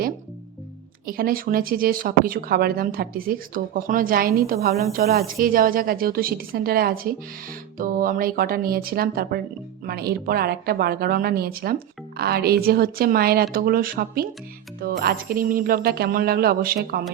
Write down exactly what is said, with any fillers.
এখানে শুনেছি যে সব কিছু খাবারের দাম থার্টি সিক্স, তো কখনো যাইনি, তো ভাবলাম চলো আজকেই যাওয়া যাক, যেহেতু সিটি সেন্টারে আছি। তো আমরা এই কটা নিয়েছিলাম, তারপর মানে এরপর আর একটা বার্গারও আমরা নিয়েছিলাম। আর এই যে হচ্ছে মায়ের এতগুলো শপিং। তো আজকের এই মিনি ব্লগটা কেমন লাগলো অবশ্যই কমেন্ট